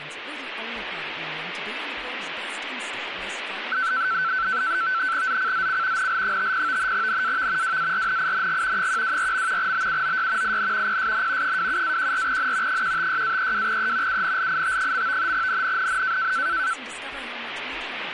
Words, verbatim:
We're the only credit union to be on Forbes Best in State list five years running. Why? Because we put you first. Lower fees, early paydays, financial guidance, and service second to none. As a member-owned cooperative, we love Washington as much as you do. From the Olympic Mountains to the rolling Pillars. Join us and discover how much we care.